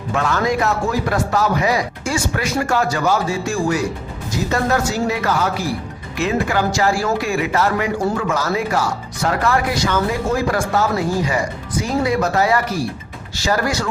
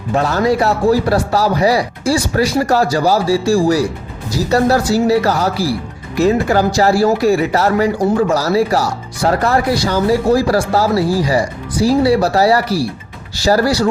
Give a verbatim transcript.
बढ़ाने का कोई प्रस्ताव है? इस प्रश्न का जवाब देते हुए जितेंद्र सिंह ने कहा कि केंद्र कर्मचारियों के रिटायरमेंट उम्र बढ़ाने का सरकार के सामने कोई प्रस्ताव नहीं है। सिंह ने बताया कि सर्विस